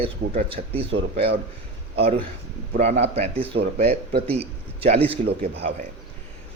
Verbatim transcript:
Scooter छत्तीस सौ रुपये और और पुराना पैंतीस सौ रुपये प्रति चालीस किलो के भाव है।